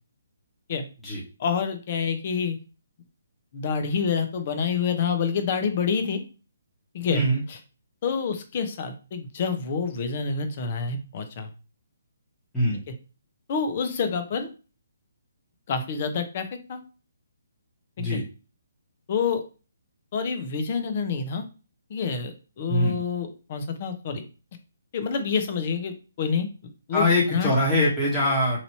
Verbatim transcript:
ठीक है? जी। और क्या है कि दाढ़ी वगैरह तो बना ही हुआ था, बल्कि दाढ़ी बड़ी थी, ठीक है? हुँ, हुँ। तो उसके साथ एक जब वो विजयनगर चौराहे पहुँचा, हुँ। ठीक है? तो उस जगह पर काफ़ी ज़्यादा ट्रैफ़िक था, ठीक है? जी। तो सॉरी विजयनगर नहीं था, ठीक है? हुँ। तो कौन-सा था? सॉरी, ये मतलब ये समझिए कि कोई नहीं, वो हाँ, एक चौराहा चौराहे पे जहाँ